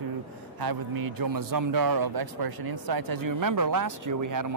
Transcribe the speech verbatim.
To have with me Joe Mazumdar of Exploration Insights. As you remember, last year we had him